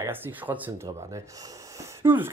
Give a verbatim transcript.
ärgerst dich trotzdem drüber, ne? Gut,